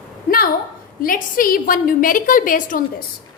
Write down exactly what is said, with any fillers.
Now let's see one numerical based on this.